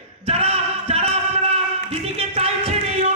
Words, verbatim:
যারা যারা আপনারা দিদিকে চাইছেন এই